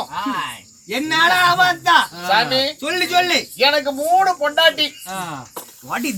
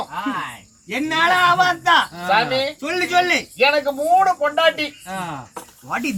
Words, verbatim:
என்னால அவன் தான் சாமி சொல்லி சொல்லி எனக்கு மூணு பொண்டாட்டி வாட்டி